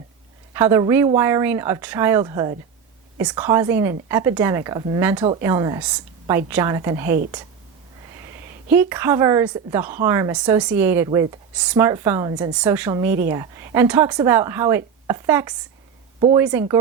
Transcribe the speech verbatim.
how the rewiring of childhood is causing an epidemic of mental illness by Jonathan Haidt. He covers the harm associated with smartphones and social media and talks about how it affects boys and girls